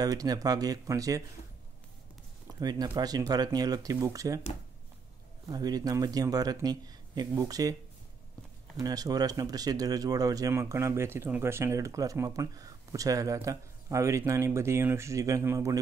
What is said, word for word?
આવી રીતના ભાગ એક પણ છે. આવી રીતના પ્રાચીન ભારતની અલગથી બુક છે. આવી રીતના મધ્યમ ભારતની એક બુક છે. અને સૌરાષ્ટ્રના પ્રસિદ્ધ રજવાડાઓ જેમાં ઘણા બે થી ત્રણ ક્વેશ્ચન એડ ક્લાર્કમાં પણ પૂછાયેલા હતા. આવી રીતનાની બધી યુનિવર્સિટી ગ્રંથમાં